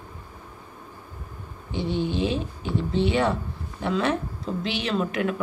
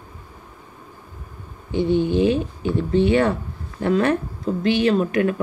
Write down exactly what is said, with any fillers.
இது A, இது B. நம்ம இப்போ B மட்டும் என்ன